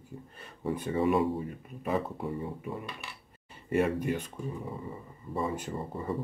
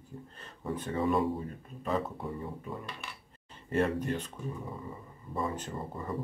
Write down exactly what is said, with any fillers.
он все равно будет вот так вот, но не утонет. И обвеску ему балансировку